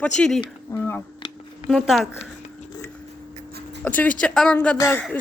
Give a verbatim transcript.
po chili. No tak. Oczywiście Among Us